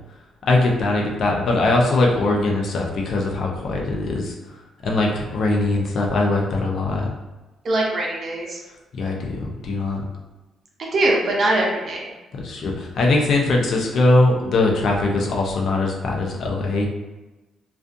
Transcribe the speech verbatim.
I get that, I get that, but I also like Oregon and stuff because of how quiet it is and like rainy and stuff. I like that a lot. You like rainy days. Yeah, I do. Do you not? I do, but not every day. That's true. I think San Francisco, the traffic is also not as bad as L A.